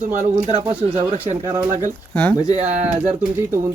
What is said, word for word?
तुम्हाला उंदरापासून संरक्षण करावं लागेल. म्हणजे जर तुमच्या इथं